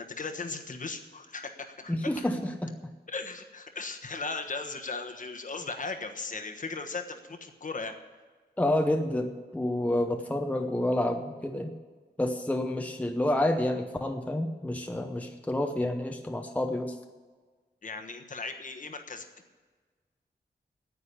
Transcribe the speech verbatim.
انت كده تنزل تلبسه. لا انا مش قصدي مش قصدي مش قصدي حاجه، بس يعني الفكره نفسها انت بتموت في الكوره يعني. اه جدا، وبتفرج والعب كده يعني. بس مش اللي هو عادي يعني، فن فاهم، مش مش احترافي يعني، قشطة مع اصحابي بس. يعني انت لعيب ايه ايه مركزك؟